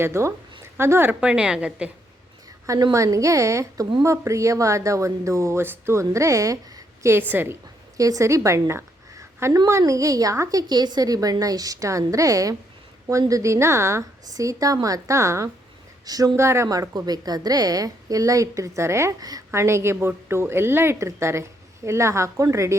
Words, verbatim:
ಅದು ಅದು ಅರ್ಪಣೆ ಆಗುತ್ತೆ. ಹನುಮಾನ್ಗೆ ತುಂಬ ಪ್ರಿಯವಾದ ಒಂದು ವಸ್ತು ಅಂದರೆ ಕೇಸರಿ ಕೇಸರಿ ಬಣ್ಣ. ಹನುಮಾನಿಗೆ ಯಾಕೆ ಕೇಸರಿ ಬಣ್ಣ ಇಷ್ಟ ಅಂದರೆ, ಒಂದು ದಿನ ಸೀತಾಮಾತಾ ಶೃಂಗಾರ ಮಾಡ್ಕೋಬೇಕಾದ್ರೆ ಎಲ್ಲ ಇಟ್ಟಿರ್ತಾರೆ, ಹಣೆಗೆ ಬೊಟ್ಟು ಎಲ್ಲ ಇಟ್ಟಿರ್ತಾರೆ, ಎಲ್ಲ ಹಾಕ್ಕೊಂಡು ರೆಡಿ